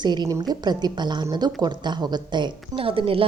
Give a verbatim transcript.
ಸೇರಿ ನಿಮಗೆ ಪ್ರತಿಫಲ ಅನ್ನೋದು ಕೊಡ್ತಾ ಹೋಗುತ್ತೆ. ಅದನ್ನೆಲ್ಲ